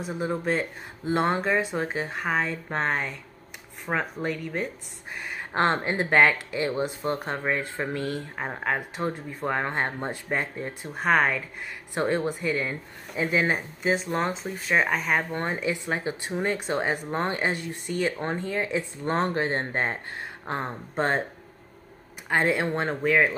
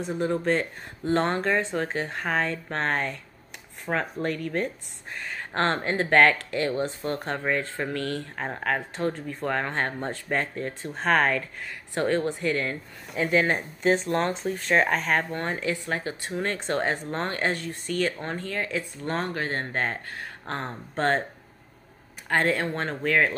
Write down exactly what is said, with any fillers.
was a little bit longer so it could hide my front lady bits. Um, in the back, it was full coverage for me. I, I told you before, I don't have much back there to hide, so it was hidden. And then this long sleeve shirt I have on, it's like a tunic, so as long as you see it on here, it's longer than that. Um, but I didn't want to wear it like